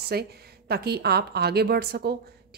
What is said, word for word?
से, ताकि आप आगे बढ़ सको।